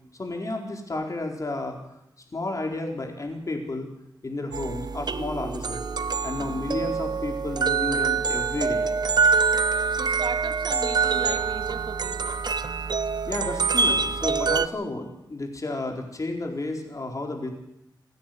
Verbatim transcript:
So many of these started as uh, small ideas by young people in their home or small offices, and now millions of people using them every day. So startups are making life easier for people. Yeah, that's true. So, but also the ch- uh, the change the ways uh, how the bus-